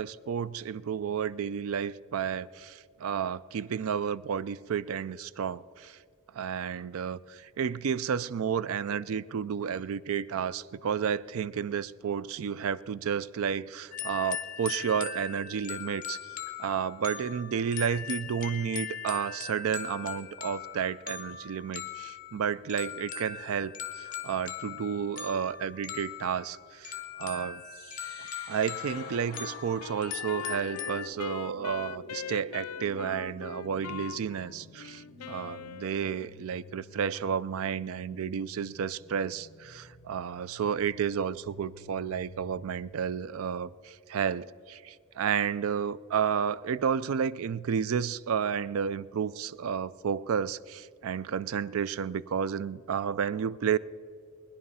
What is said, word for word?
Sports improve our daily life by uh, keeping our body fit and strong, and uh, it gives us more energy to do everyday tasks. Because I think in the sports you have to just like uh, push your energy limits, uh, but in daily life we don't need a sudden amount of that energy limit, but like it can help uh, to do uh, everyday tasks. uh, I think like sports also help us uh, uh, stay active and avoid laziness. Uh, they like refresh our mind and reduces the stress. Uh, so it is also good for like our mental uh, health, and uh, uh, it also like increases uh, and uh, improves uh, focus and concentration. Because in uh, when you play